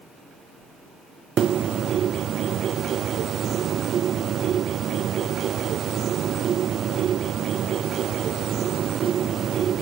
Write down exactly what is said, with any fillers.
(no speech)